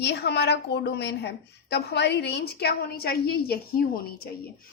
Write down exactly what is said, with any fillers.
ये हमारा कोडोमेन है। तो अब हमारी रेंज क्या होनी चाहिए, यही होनी चाहिए।